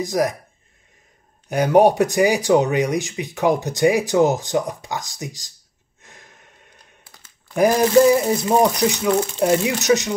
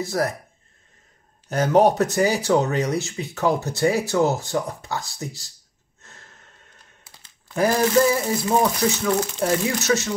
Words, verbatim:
Is there? Uh, more potato, really. It should be called potato sort of pasties. Uh, there is more nutritional, uh, nutritional